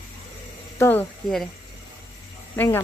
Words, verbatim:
Todos quiere. Venga.